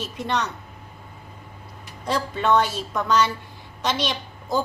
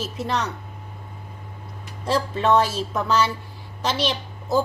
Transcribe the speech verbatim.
อีกพี่น้องเอิบรออีกประมาณตอนนี้